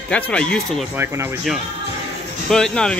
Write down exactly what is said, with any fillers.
That's what I used to look like when I was young. But not anymore.